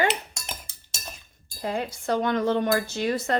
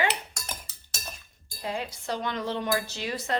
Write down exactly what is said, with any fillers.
Okay, so I want a little more juice out